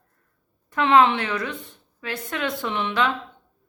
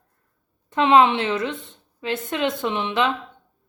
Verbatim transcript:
tamamlıyoruz ve sıra sonunda